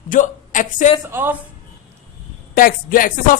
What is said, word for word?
जो access of tax जो access of